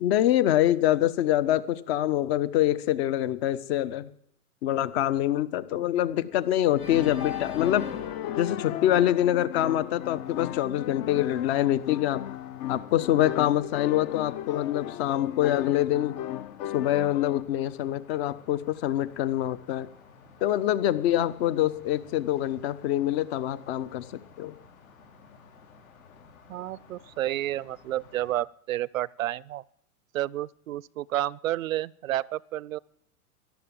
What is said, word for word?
नहीं भाई, ज्यादा से ज्यादा कुछ काम होगा भी तो एक से डेढ़ घंटा, इससे ज्यादा बड़ा काम नहीं मिलता। तो मतलब दिक्कत नहीं होती है जब भी टा- मतलब जैसे छुट्टी वाले दिन अगर काम आता है तो आपके पास चौबीस घंटे की डेडलाइन रहती है कि आप आपको सुबह काम असाइन हुआ तो आपको मतलब शाम को या अगले दिन सुबह मतलब उतने ही समय तक आपको उसको सबमिट करना होता है। तो मतलब जब भी आपको दो एक से दो घंटा फ्री मिले तब आप काम कर सकते हो। हाँ तो सही है, मतलब जब आप तेरे पास टाइम हो तब उस, तू उसको काम कर ले, रैप अप कर ले।